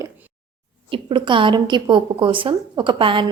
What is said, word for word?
ఇప్పుడు కారంకి పోపు కోసం ఒక ప్యాన్